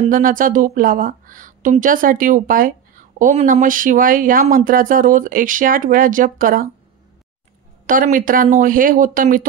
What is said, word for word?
चंदनाचा धूप लावा। तुमच्यासाठी उपाय: ओम नमः शिवाय या मंत्राचा रोज एकशे आठ वेळा जप करा। तर मित्रांनो, हे होतं मिथुन